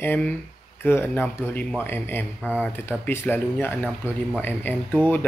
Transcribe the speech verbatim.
M ke enam puluh lima milimeter. Ha, tetapi selalunya enam puluh lima milimeter tu